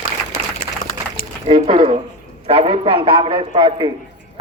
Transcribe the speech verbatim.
ఇప్పుడు ప్రభుత్వం కాంగ్రెస్ పార్టీ